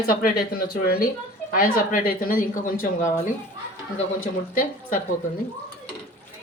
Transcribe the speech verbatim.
Separate అవుతున్నది చూడండి, oil separate అవుతున్నది. ఇంకా కొంచెం కావాలి, ఇంకా కొంచెం ఉడితే సరిపోతుంది.